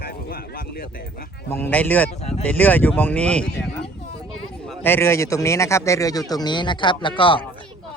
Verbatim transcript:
มองได้เลือดได้เรืออยู่มองนี้ได้เรืออยู่ตรงนี้นะครับได้เรืออยู่ตรงนี้นะครับแล้วก็